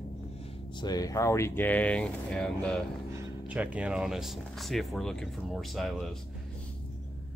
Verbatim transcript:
say howdy gang and uh, check in on us and see if we're looking for more silos.